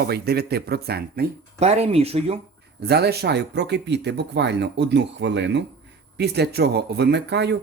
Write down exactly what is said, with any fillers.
дев'ять відсотків. Перемішую, залишаю прокипіти буквально одну хвилину, після чого вимикаю